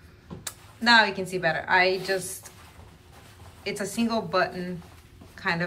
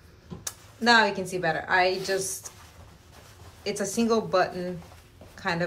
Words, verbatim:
Now you can see better. I just, it's a single button kind of